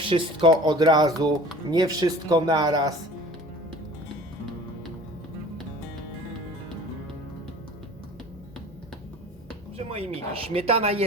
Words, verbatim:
wszystko od razu, nie wszystko naraz. Że moi mili, śmietana jest